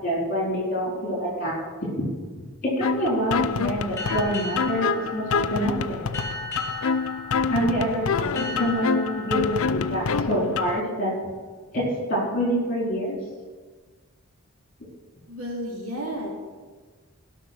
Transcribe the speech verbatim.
dan cuando lo acá. Están llamados a la escuela de madres no se conocen. And the other just someone gave that so hard that it stuck with you for years. Well, yeah.